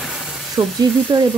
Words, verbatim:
সবজির ভিতর এবং